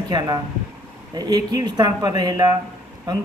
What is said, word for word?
संख्या ना एक ही स्थान पर रहेला।